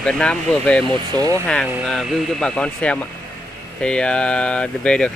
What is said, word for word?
Việt Nam vừa về một số hàng view cho bà con xem ạ. Thì về được